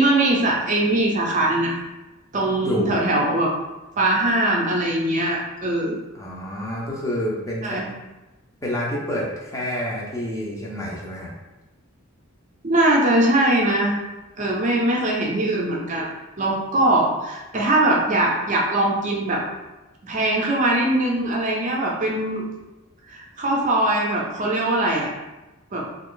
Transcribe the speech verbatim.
มันมีสาเองมีสาขาหนึงอะตรงอยู่แถวแถวแบบฟ้าห้ามอะไรอย่างเงี้ยเอออ๋อก็คือเป็นแค่ใช่เป็นร้านที่เปิดแค่ที่เชียงใหม่ใช่ไหมฮะน่าจะใช่นะเออไม่ไม่เคยเห็นที่อื่นเหมือนกันแล้วก็แต่ถ้าแบบอยากอยากลองกินแบบแพงขึ้นมานิดนึงอะไรเงี้ยแบบเป็นข้าวซอยแบบเขาเรียกว่าอะไรอะแบบ